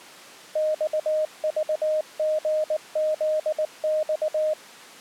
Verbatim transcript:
(no speech)